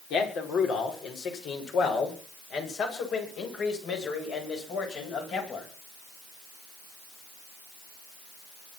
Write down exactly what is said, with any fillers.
death of Rudolf in sixteen twelve, and subsequent increased misery and misfortune of Kepler.